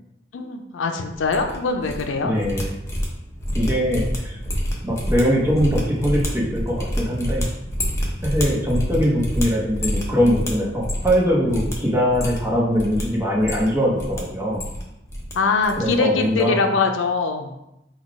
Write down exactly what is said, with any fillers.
음. 아 진짜요? 그건 왜 그래요? 네. 이게 막 내용이 좀 더 깊어질 수 있을 것 같긴 한데 사실 정치적인 부분이라든지 뭐 그런 부분에서 사회적으로 기간을 바라보는 인식이 많이 안 좋아졌더라고요. 아 그래서 뭔가 기레기들이라고 하죠.